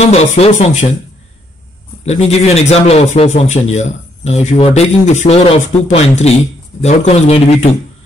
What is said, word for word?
Remember a floor function. Let me give you an example of a floor function here. Now if you are taking the floor of two point three, the outcome is going to be two.